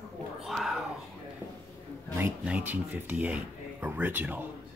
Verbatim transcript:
Wow. nineteen fifty-eight. Original.